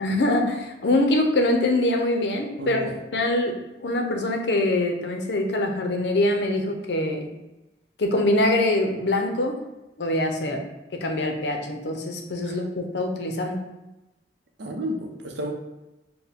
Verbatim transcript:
Un dibujo que no entendía muy bien, pero al Ujú. final una persona que también se dedica a la jardinería me dijo que, que con vinagre blanco podía hacer que cambiara el pH, entonces pues es lo que he estado utilizando. Ah, bueno, pues está